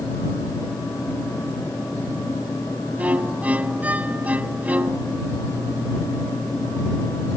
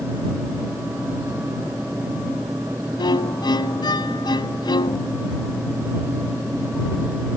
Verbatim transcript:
(no speech)